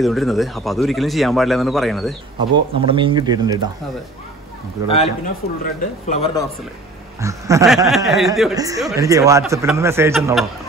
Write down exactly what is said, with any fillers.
ചെയ്തുകൊണ്ടിരുന്നത്. അപ്പോൾ അതൊരിക്കലും ചെയ്യാൻ പാടില്ല എന്നാണ് പറയണത്. അപ്പോൾ നമ്മുടെ മീൻ കിട്ടിയിട്ടുണ്ട് കേട്ടോ. Full red flower dorsal. എനിക്ക് വാട്സപ്പിലൊന്ന് മെസ്സേജ് തന്നോളൂ.